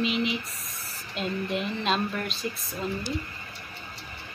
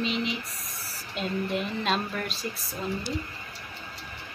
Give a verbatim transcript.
minutes and then number six only.